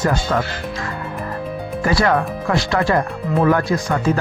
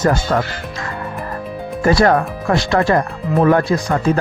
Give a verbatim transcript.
असतात. त्याच्या कष्टाच्या मोलाचे साथीदार